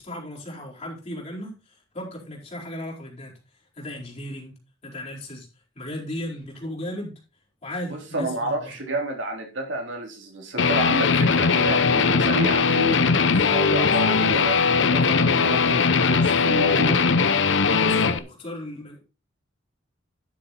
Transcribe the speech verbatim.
صاحب نصيحه وحابب تيجي مجالنا، فكر في انك تشتغل حاجه لها علاقه بالداتا، داتا انجينيرنج، داتا اناليسيز، المجالات دي بيطلبوا جامد وعادي. بص انا ما اعرفش جامد عن الداتا اناليسيز، بس انت عندك فكره. اختار